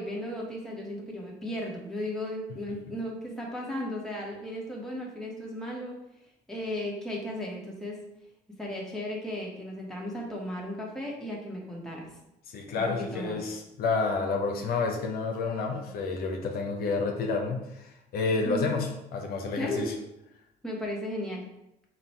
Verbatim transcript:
viendo noticias, yo siento que yo me pierdo. Yo digo, no, no, ¿qué está pasando? O sea, al fin esto es bueno, al fin esto es malo. Eh, ¿qué hay que hacer? Entonces, estaría chévere que, que nos sentáramos a tomar un café y a que me contaras. Sí, un claro, si poquito más. quieres, la, la próxima vez que nos reunamos, eh, yo ahorita tengo que retirarme, eh, lo hacemos, hacemos el Claro, ejercicio. me parece genial.